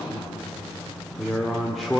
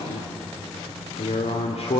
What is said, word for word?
We are on short